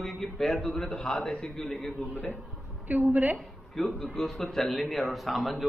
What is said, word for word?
कि पैर दुख रहे तो हाथ ऐसे क्यों लेके घूम रहे क्यों घूम रहे क्यों? क्योंकि उसको चलने नहीं आ रहा, सामान जो